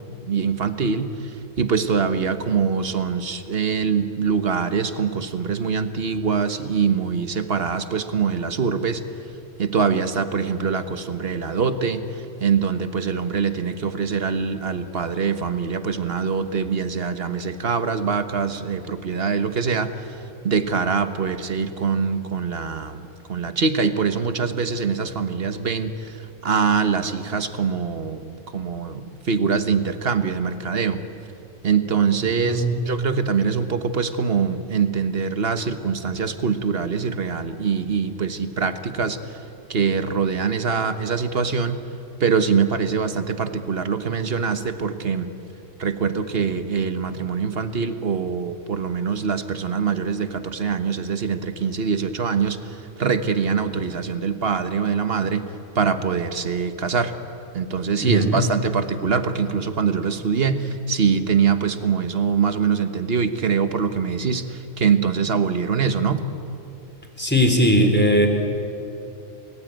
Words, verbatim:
infantil, y pues todavía como son eh, lugares con costumbres muy antiguas y muy separadas pues como de las urbes, eh, todavía está por ejemplo la costumbre de la dote, en donde pues el hombre le tiene que ofrecer al, al padre de familia pues una dote, bien sea llámese cabras, vacas, eh, propiedades, lo que sea, de cara a poderse ir con, con, la, con la chica. Y por eso muchas veces en esas familias ven a las hijas como, como figuras de intercambio, de mercadeo. Entonces yo creo que también es un poco pues como entender las circunstancias culturales y real y, y pues y prácticas que rodean esa, esa situación, pero sí me parece bastante particular lo que mencionaste, porque recuerdo que el matrimonio infantil, o por lo menos las personas mayores de catorce años, es decir, entre quince y dieciocho años, requerían autorización del padre o de la madre para poderse casar. Entonces sí, es bastante particular, porque incluso cuando yo lo estudié, sí tenía pues como eso más o menos entendido, y creo por lo que me decís que entonces abolieron eso, ¿no? Sí, sí. Eh,